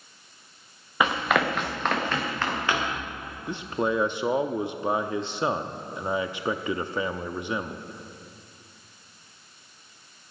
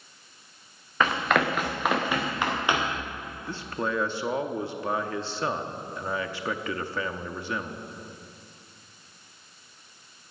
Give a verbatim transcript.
This play I saw was by his son, and I expected a family resemblance.